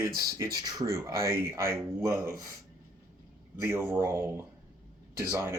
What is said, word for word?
It's it's true. I I love the overall design